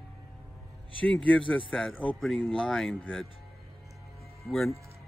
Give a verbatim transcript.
She gives us that opening line that we're